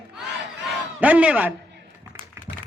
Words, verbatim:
धन्यवाद.